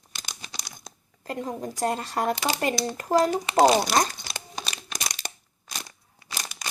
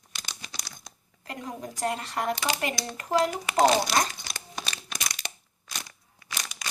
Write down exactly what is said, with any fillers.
เป็นพวงกุญแจนะคะแล้วก็เป็นถ้วยลูกโป่งนะ